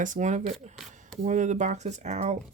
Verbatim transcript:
That's one of it. One of the boxes out.